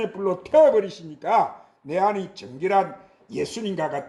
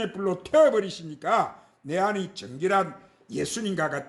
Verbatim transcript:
불로 태워버리시니까 내 안이 정결한 예수님과 같은